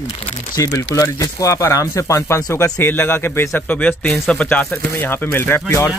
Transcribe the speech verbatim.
जी बिल्कुल, और जिसको आप आराम से पाँच पाँच सौ का सेल लगा के बेच सकते हो भैया, तीन सौ पचास रुपए में यहाँ पे मिल रहा है प्योर